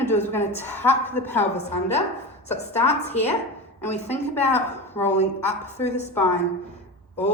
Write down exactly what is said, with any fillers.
Do is we're going to tuck the pelvis under. So it starts here and we think about rolling up through the spine